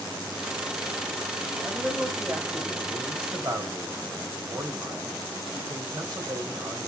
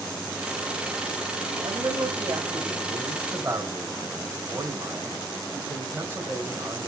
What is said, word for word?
Everyone will be asking you to download online, you can cancel daily on